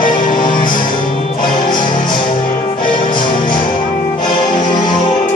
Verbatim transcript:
(no speech)